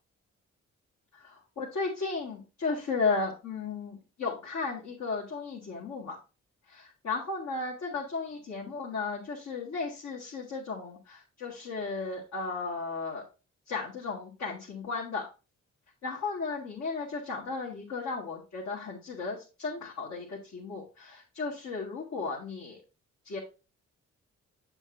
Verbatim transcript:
我最近就是嗯有看一个综艺节目嘛，然后呢，这个综艺节目呢，就是类似是这种，就是呃讲这种感情观的。然后呢，里面呢就讲到了一个让我觉得很值得深考的一个题目，就是如果你结